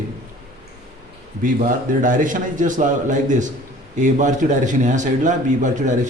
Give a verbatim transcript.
B bar, the direction is just like दिस. ए बारची direction ह्या साईडला, बी बारची डायरेक्शन